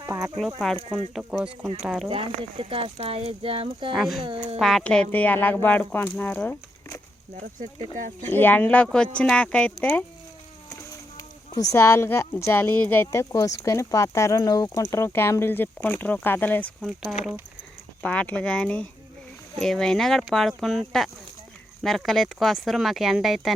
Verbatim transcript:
పాటలు పాడుకుంటూ కోసుకుంటారు. పాటలు అయితే ఎలాగ పాడుకుంటున్నారు. ఎండలోకి వచ్చినాకైతే కుశాలుగా జాలీగా అయితే కోసుకొని పోతారు. నవ్వుకుంటారు, కామెడీలు చెప్పుకుంటారు, కథలు వేసుకుంటారు. పాటలు కానీ ఏవైనా కూడా పాడుకుంటా మిరకలు ఎత్తుకొస్తారు. మాకు ఎండ అయితే